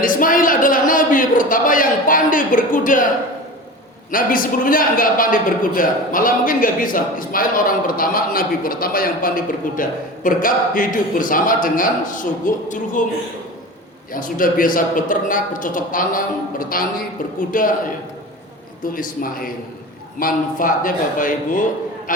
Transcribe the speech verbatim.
Ismail adalah nabi pertama yang pandai berkuda. Nabi sebelumnya enggak pandai berkuda, malah mungkin enggak bisa. Ismail orang pertama, nabi pertama yang pandai berkuda, berkat hidup bersama dengan suku Jurhum yang sudah biasa beternak, bercocok tanam, bertani, berkuda. Itu Ismail. Manfaatnya Bapak Ibu